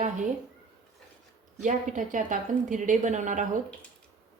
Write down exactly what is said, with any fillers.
आहे. या पिठाचे आता आपण धिरडे बनवणार आहोत.